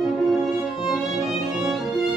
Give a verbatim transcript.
(no speech)